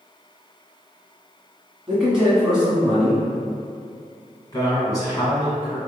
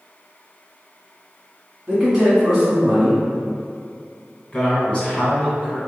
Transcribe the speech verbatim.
They contend for some money. Gunnar was howling currently.